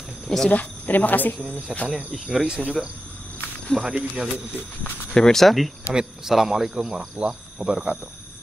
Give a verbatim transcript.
Ya sudah, terima kasih. Ini setannya, ih ngeri saya juga. Bahagia juga lihat nanti. Pemirsa, pamit. Assalamualaikum warahmatullahi wabarakatuh.